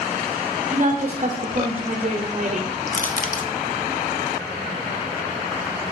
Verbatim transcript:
Do not discuss the point of the meeting.